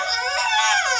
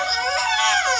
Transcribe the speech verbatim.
(no speech)